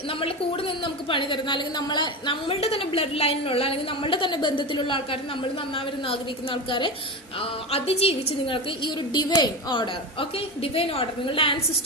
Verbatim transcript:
നമ്മളുടെ കൂടെ നിന്ന് നമുക്ക് പണി തരുന്ന അല്ലെങ്കിൽ നമ്മളെ നമ്മളുടെ തന്നെ ബ്ലഡ് ലൈനിലുള്ള അല്ലെങ്കിൽ നമ്മളുടെ തന്നെ ബന്ധത്തിലുള്ള ആൾക്കാർ നമ്മൾ നന്നാവരുന്ന് ആഗ്രഹിക്കുന്ന ആൾക്കാരെ അതിജീവിച്ച് നിങ്ങൾക്ക് ഈ ഒരു divine order okay divine order നിങ്ങളുടെ ആൻസിസ്റ്റർ